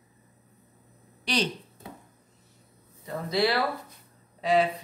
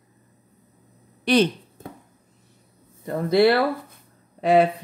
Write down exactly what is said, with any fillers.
I. Então, deu F